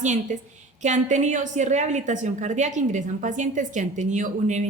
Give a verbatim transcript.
pacientes que han tenido, si es rehabilitación cardíaca, ingresan pacientes que han tenido un evento